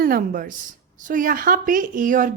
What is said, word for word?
Numbers. सो यहाँ पे ए और